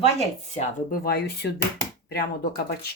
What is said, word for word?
Два яйця вибиваю сюди, прямо до кабачка.